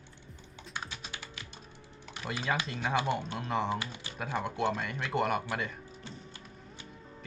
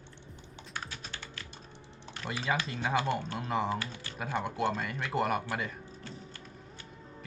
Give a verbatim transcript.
ตัวยิงยากจริงนะครับผมน้องๆแต่ถามว่ากลัวไหมไม่กลัวหรอกมาเดี๋ยว